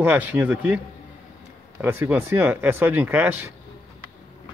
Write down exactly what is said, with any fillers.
borrachinhas aqui. Elas ficam assim, ó, é só de encaixe.